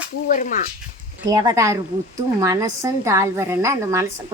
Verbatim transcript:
பூ வருமா? தேவதாரு பூத்து மனசும் தாழ் வரன்னா அந்த மனசை